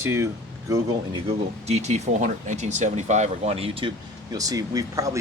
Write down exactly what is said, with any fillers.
to Google and you Google D T four hundred nineteen seventy-five or go on to YouTube, you'll see we've probably